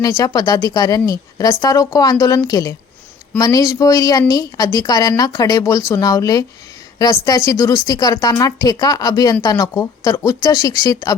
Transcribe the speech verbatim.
संघटनेच्या पदाधिकाऱ्यांनी रस्ता रोको आंदोलन केले। मनीष भोईर यांनी अधिकाऱ्यांना खडे बोल सुनावले। रस्त्याची दुरुस्ती करताना ठेका अभियंता नको तर उच्च शिक्षित